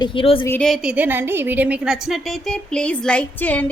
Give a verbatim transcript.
ఈరోజు వీడియో అయితే ఇదేనండి. ఈ వీడియో మీకు నచ్చినట్టయితే ప్లీజ్ లైక్ చేయండి.